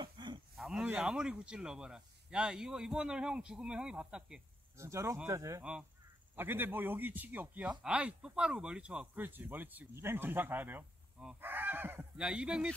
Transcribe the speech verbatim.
아무리 아무리 굿즈를 넣어봐라. 야 이거 이번을 형 죽으면 형이 밥 닦게. 진짜로? 진짜지? 어. 아 근데 뭐 여기 치기 없기야? 아이 똑바로 멀리 쳐갖고. 그렇지 멀리 치고 이백 미터 이상 가야 돼요? 어. 야 이백 미터